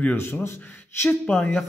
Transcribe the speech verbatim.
biliyorsunuz. Çift ban